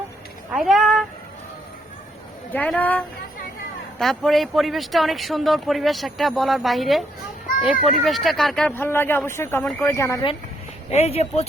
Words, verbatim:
আয়রা যায় না। তারপরে এই পরিবেশটা অনেক সুন্দর পরিবেশ, একটা বলার বাইরে। এই পরিবেশটা কার কার ভালো লাগে অবশ্যই কমেন্ট করে জানাবেন। এই যে